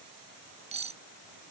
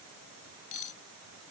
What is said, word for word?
(no speech)